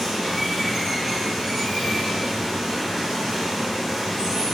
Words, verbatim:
(no speech)